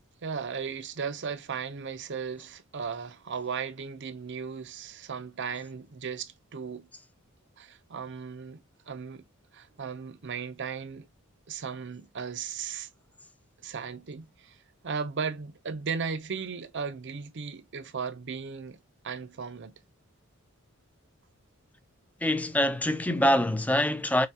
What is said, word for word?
Yeah, it does. I find myself uh, avoiding the news sometimes just to um, um, um, maintain some uh, s- sanity. Uh, but then I feel uh, guilty for being informed. It's a tricky balance. I try